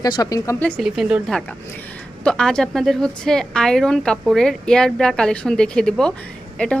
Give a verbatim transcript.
Shopping complex elephant road Dhaka. তো আজ আপনাদের হচ্ছে আয়রন কাপড়ের এয়ার ব্রা কালেকশন দেখিয়ে দেব। এটা